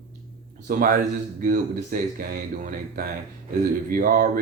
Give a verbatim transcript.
somebody just good with the sex game doing their thing. If you're already